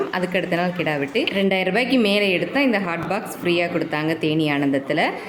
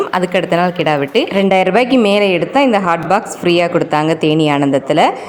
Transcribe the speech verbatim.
அதுக்கு அடுத்த நாள் கிடா வெட்டு. ரெண்டாயிரம் ரூபாய்க்கு மேலே எடுத்தால் இந்த ஹாட் பாக்ஸ் ஃப்ரீயாக கொடுத்தாங்க தேனி ஆனந்தத்தில்.